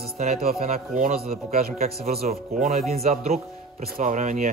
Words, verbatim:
Застанете в една колона, за да покажем как се вързва в колона един зад друг. През това време ние